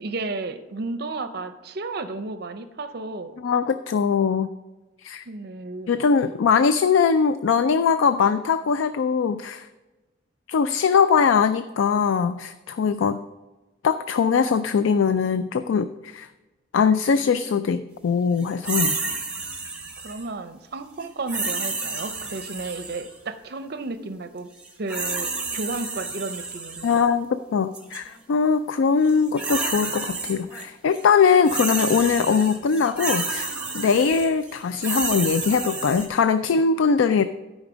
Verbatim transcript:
이게 운동화가 취향을 너무 많이 타서, 아, 그쵸. 네, 요즘 많이 신는 러닝화가 많다고 해도 좀 신어봐야 아니까 저희가 딱 정해서 드리면은 조금 안 쓰실 수도 있고 해서. 그러면 상품권으로 할까요? 그 대신에 이제 딱 현금 느낌 말고 그 교환권 이런 느낌으로. 아, 그쵸. 아, 그런 것도 좋을 것 같아요. 일단은 그러면 오늘 업무 끝나고 내일 다시 한번 얘기해 볼까요? 다른 팀분들이